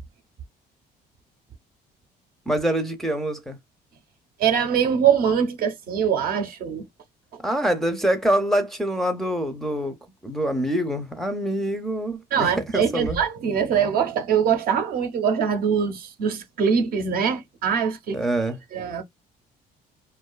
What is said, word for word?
Mas era de que a música? Era meio romântica, assim, eu acho. Ah, deve ser aquela do latino lá do, do, do amigo. Amigo. Não, esse Essa é do não. latino, essa daí eu gostava, eu gostava muito, eu gostava dos, dos clipes, né? Ah, os clipes. É.